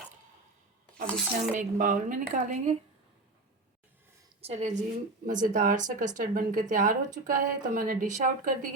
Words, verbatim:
अब इसे हम एक बाउल में निकालेंगे। चलिए जी, मज़ेदार सा कस्टर्ड बनके तैयार हो चुका है, तो मैंने डिश आउट कर दिया।